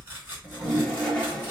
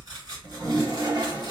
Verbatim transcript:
(no speech)